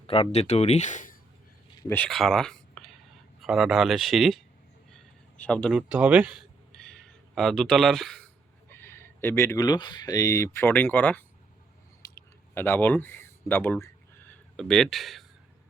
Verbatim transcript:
কাঠ দিয়ে তৈরি, বেশ খাড়া খাড়া ঢালের সিঁড়ি, সাবধানে উঠতে হবে। আর দোতলার এই বেডগুলো এই ফ্লোরিং করা, ডাবল ডাবল বেড,